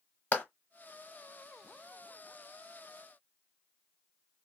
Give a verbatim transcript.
(no speech)